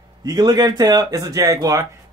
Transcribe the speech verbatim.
You can look at it, tell it's a Jaguar.